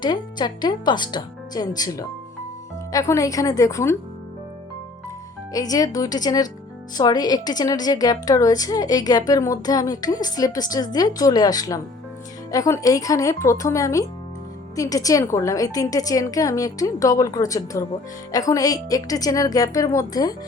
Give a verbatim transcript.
চারটে চারটে পাঁচটা চেন ছিল। এখন এইখানে দেখুন এই যে দুইটি চেনের সরি একটি চেনের যে গ্যাপটা রয়েছে এই গ্যাপের মধ্যে আমি একটি স্লিপ স্টিচ দিয়ে চলে আসলাম। এখন এইখানে প্রথমে আমি তিনটে চেন করলাম, এই তিনটে চেনকে আমি একটি ডবল ক্রোচেট ধরবো। এখন এই একটি চেনের গ্যাপের মধ্যে